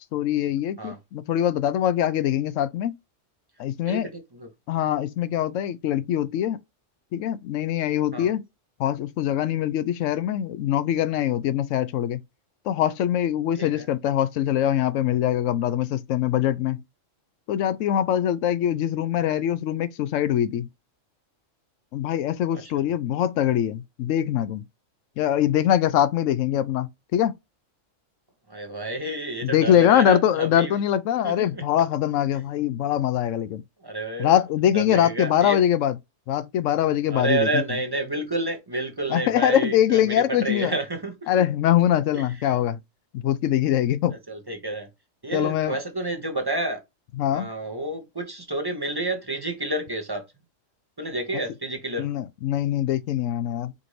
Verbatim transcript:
Story है ये कि हाँ मैं थोड़ी बहुत बताता हूँ, आगे आगे देखेंगे साथ में ठीक है इसमें। ठीक है। हाँ, इसमें क्या होता है, एक लड़की होती है, ठीक है, नई नई आई होती है। हाँ हॉस उसको जगह नहीं मिलती होती शहर में, नौकरी करने आई होती है अपना शहर छोड़ के। तो हॉस्टल में वही ठीक सजेस्ट है। करता है, हॉस्टल चले जाओ, यहाँ पे मिल जाएगा कमरा तुम्हें सस्ते में, बजट में। तो जाती है, वहां पता चलता है कि जिस रूम में रह रही है उस रूम में एक सुसाइड हुई थी। भाई ऐसे कुछ अच्छा। स्टोरी है, बहुत तगड़ी है, देखना तुम। या ये देखना क्या, साथ में ही देखेंगे अपना, ठीक है। अरे भाई ये तो देख डर लग लेगा रहा ना, है डर तो, ना डर अभी। तो नहीं लगता, अरे बड़ा खतरनाक है भाई, बड़ा मजा आएगा लेकिन। अरे रात भाई डर देखेंगे, रात के लगेगा बारह ये। बजे के बाद, रात के बारह बजे के बाद अरे ही अरे देखेंगे। नहीं नहीं बिल्कुल नहीं बिल्कुल नहीं अरे अरे भाई, देख लेंगे तबीयत यार, फट कुछ रही नहीं है। हो। अरे मैं हूं ना, चलना क्या होगा, भूत की देखी जाएगी वो। चल ठीक है। ये चलो मैं, वैसे तूने जो बताया हाँ। अ, वो कुछ स्टोरी मिल रही है थ्री जी किलर के साथ। तूने देखी है ऐसे थ्री जी किलर? न, नहीं नहीं देखी नहीं है मैंने यार।